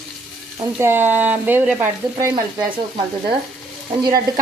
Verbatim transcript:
ಅಂತ ಬೇವ್ರೆ ಪಾಡ್ದು fry Malpe soak ಮಲ್ತದ ಒಂಜಿ ರಡ್ಡು